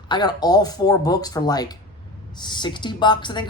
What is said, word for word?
I got all four books for like sixty bucks, I think.